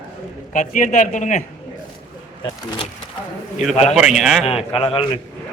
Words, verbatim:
கத்தி எடுத்து அறுத்துடுங்க. இது கொப்பரைங்க கலகல்